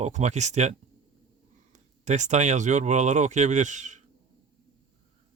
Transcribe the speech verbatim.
Okumak isteyen destan yazıyor. Buraları okuyabilir.